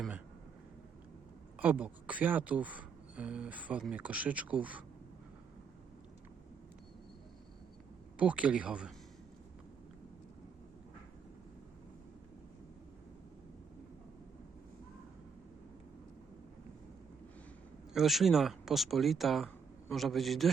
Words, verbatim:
obok kwiatów w formie koszyczków. Puch kielichowy. Roślina pospolita, można powiedzieć dość